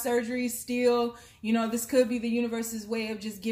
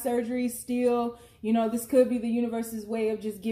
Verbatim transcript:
surgery still. You know, this could be the universe's way of just giving